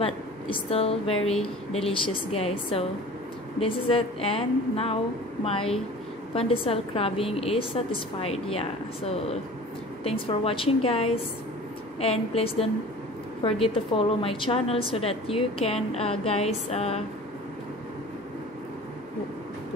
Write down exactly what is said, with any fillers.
but it's still very delicious, guys. So this is it, and now my pandesal craving is satisfied. Yeah, so thanks for watching, guys, and please don't forget to follow my channel so that you can uh, guys uh,